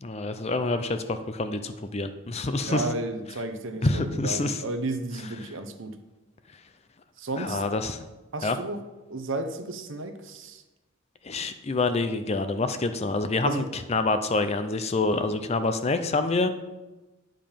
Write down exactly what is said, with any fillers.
Ah, also irgendwann habe ich jetzt Bock bekommen, den zu probieren. Ja, den zeige ich dir nächste Woche Das gleich. ist Aber die sind, die sind wirklich ganz gut. Ja, Sonst das. hast du Ja. noch salzige Snacks? Ich überlege gerade, was gibt's noch? Also wir haben Also, Knabberzeuge an sich so, also Knabbersnacks haben wir.